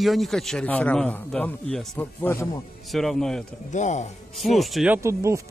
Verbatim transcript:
Ее не качали а, все равно. Да, Он, да, ясно. По, поэтому... ага. Все равно это. Да. Слушайте, я тут был в